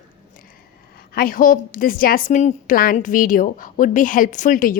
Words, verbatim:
I hope this jasmine plant video would be helpful to you.